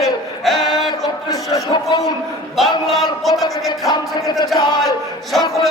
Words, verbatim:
এক অদৃশ্য শকুন বাংলার পতাকাকে খামচে খেতে চায়। সকলে